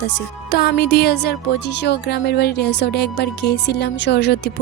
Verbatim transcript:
করতেছি। তো আমি দুই হাজার পঁচিশেও গ্রামের বাড়ি রিসোর্টে একবার গিয়েছিলাম সরস্বতী